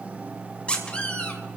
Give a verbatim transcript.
(no speech)